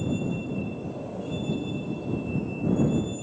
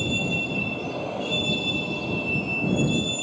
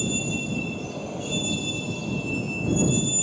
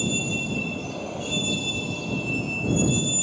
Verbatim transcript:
(no speech)